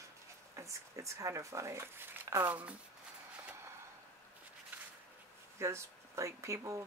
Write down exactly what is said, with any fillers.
It's, it's kind of funny. Um, because, like, people